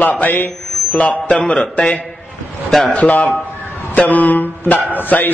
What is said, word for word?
lọp ấy lọp tâm rồi tê ta lọp tâm đặt xây